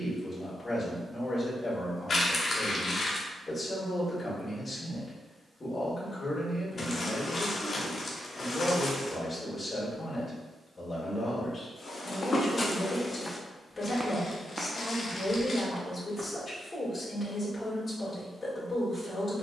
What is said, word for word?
thief was not present, nor is it ever upon such occasions, but several of the company had seen it, who all concurred in the opinion that it was true, and brought with the price that was set upon it, eleven dollars. And which was believed, but at length the stag drove the hours with such force into his opponent's body that the bull fell to the